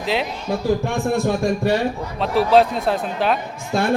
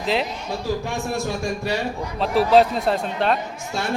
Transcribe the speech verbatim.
ಮತ್ತು ಉಪಾಸನಾ ಸ್ವಾತಂತ್ರ್ಯ ಮತ್ತು ಉಪಾಸನೆ ಶಾಸನ ಸ್ಥಾನ